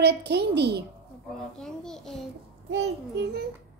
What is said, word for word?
Favorite candy? My favorite candy is this.